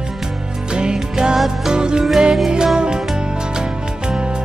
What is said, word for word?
Thank God for the radio.